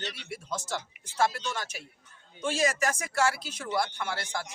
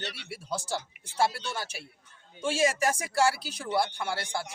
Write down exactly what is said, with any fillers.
With hostel स्थापित होना चाहिए। तो ये ऐतिहासिक कार्य की शुरुआत हमारे साथ